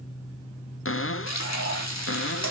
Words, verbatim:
(no speech)